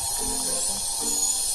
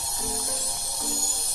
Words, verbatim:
(no speech)